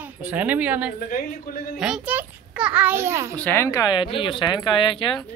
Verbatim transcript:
हुसैन ने भी आना है? हुसैन का आया जी, हुसैन का आया क्या?